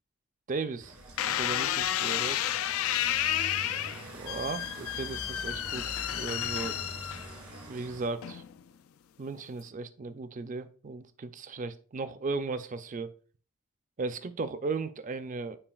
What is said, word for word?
Davis, Protagonist des Jahres. Boah, okay, das ist echt gut. Also, wie gesagt, München ist echt eine gute Idee. Und gibt es vielleicht noch irgendwas, was wir. Weil es gibt doch irgendeine